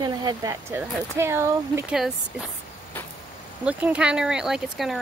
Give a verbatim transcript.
I'm gonna head back to the hotel because it's looking kind of like it's gonna